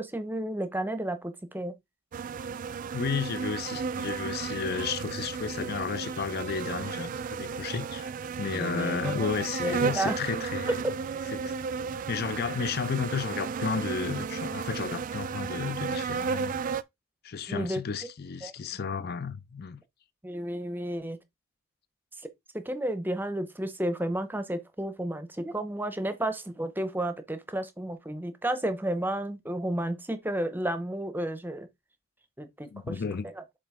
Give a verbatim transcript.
Aussi vu les carnets de l'apothicaire. Oui, j'ai vu aussi. J'ai vu aussi. Euh, je trouve que je trouvais ça bien. Alors là, j'ai pas regardé les derniers, j'ai un peu décroché. Mais euh, ouais, ouais, c'est c'est très très. c'est- Mais je regarde, mais je suis un peu comme toi. Je regarde plein de. je- En fait, je regarde plein, plein de, de différents. Je suis un Oui, petit de- peu ce qui ce qui sort. euh, hmm. oui, oui, oui. Ce ce qui me dérange le plus, c'est vraiment quand c'est trop romantique. Comme moi, je n'ai pas supporté voir peut-être Classe pour mon crédit. Quand c'est vraiment euh, romantique, euh, l'amour, euh, je, je décroche très rapidement.